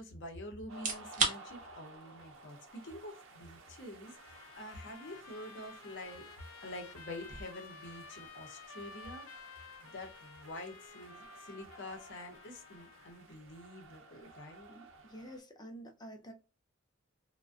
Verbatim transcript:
Bioluminescence magic. Oh my god. Speaking of beaches, uh, have you heard of like like Whitehaven Beach in Australia? That white sil- silica sand is unbelievable, right? Yes, and uh, the